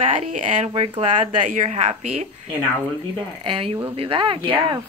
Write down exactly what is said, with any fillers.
Patty, and we're glad that you're happy. And I will be back. And you will be back, yeah. yeah.